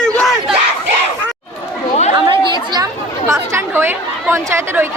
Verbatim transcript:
আমরা গিয়েছিলাম bus stand হয়ে পঞ্চায়েতের ওইখানে।